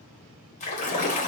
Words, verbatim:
(no speech)